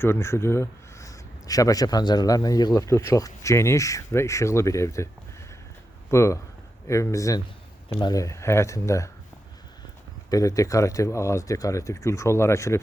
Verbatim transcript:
görünüşüdür. Şəbəkə pəncərələrlə yığılıbdır. Çox geniş və işıqlı bir evdir. Bu evimizin deməli həyətində belə dekorativ ağac, dekorativ gül kollar əkilib.